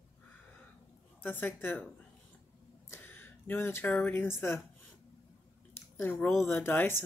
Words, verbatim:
That's like the doing the tarot readings, the and roll the dice